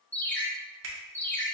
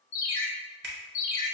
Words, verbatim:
(no speech)